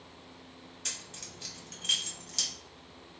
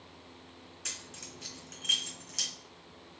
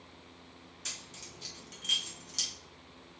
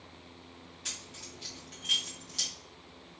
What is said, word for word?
(no speech)